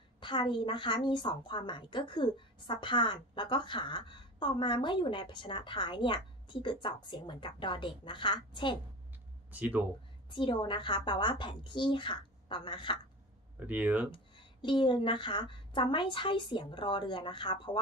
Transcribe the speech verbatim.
ทารีนะคะมีสองความหมายก็คือสะพานแล้วก็ขาต่อมาเมื่ออยู่ในพยัญชนะท้ายเนี่ยที่เกิดจะออกเสียงเหมือนกับดอเด็กนะคะเช่นจิโดจิโดนะคะแปลว่าแผนที่ค่ะต่อมาค่ะเรียนเรียนนะคะจะไม่ใช่เสียงรอเรือนะคะเพราะว่า